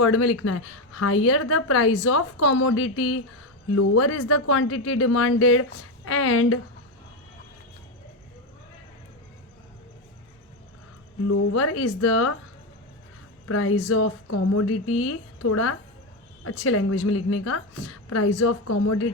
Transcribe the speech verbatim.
word में लिखना है, higher the price of commodity, lower is the quantity demanded, and lower is the price of commodity, थोड़ा अच्छे language में लिखने का, प्राइस ऑफ कॉमोडिटी